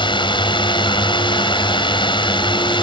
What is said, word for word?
(no speech)